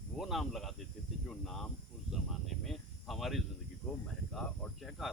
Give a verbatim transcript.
वो नाम लगा देते थे जो नाम उस ज़माने में हमारी ज़िंदगी को महका और चहका